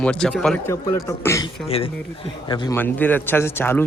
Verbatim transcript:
वो चप्पल चप्पल अभी मंदिर अच्छा से चालू